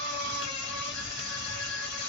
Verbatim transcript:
(no speech)